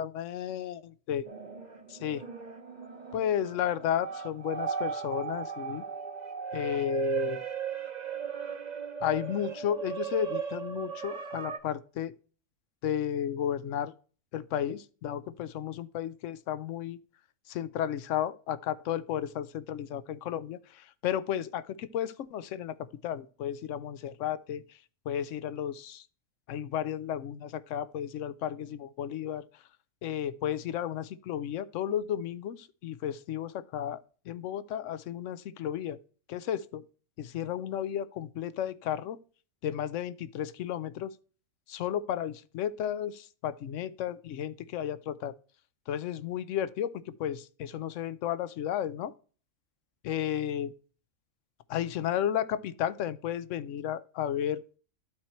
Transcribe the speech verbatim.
Exactamente. Sí, pues la verdad son buenas personas, sí. Eh, hay mucho, ellos se dedican mucho a la parte de gobernar el país, dado que pues somos un país que está muy centralizado, acá todo el poder está centralizado acá en Colombia, pero pues acá que puedes conocer en la capital, puedes ir a Monserrate, puedes ir a los, hay varias lagunas acá, puedes ir al Parque Simón Bolívar, eh, puedes ir a una ciclovía, todos los domingos y festivos acá en Bogotá hacen una ciclovía. ¿Qué es esto? Que cierra una vía completa de carro de más de veintitrés kilómetros solo para bicicletas, patinetas y gente que vaya a trotar. Entonces es muy divertido porque pues eso no se ve en todas las ciudades, ¿no? Eh, Adicional a la capital, también puedes venir a, a ver.